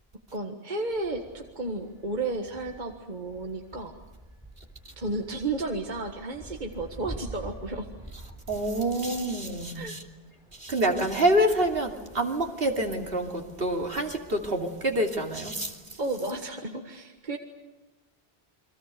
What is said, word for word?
약간 해외에 조금 오래 살다 보니까 저는 점점 이상하게 한식이 더 좋아지더라고요. 오. 근데 약간 해외 살면 안 먹게 되는 그런 것도 한식도 더 먹게 되지 않아요? 어, 맞아요. 그